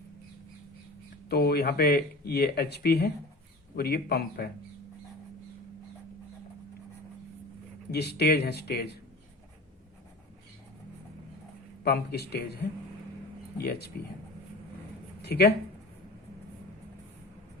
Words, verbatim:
तो यहाँ पे ये एचपी है और ये पंप है, ये स्टेज है, स्टेज पंप की स्टेज है, ये एचपी है। ठीक है।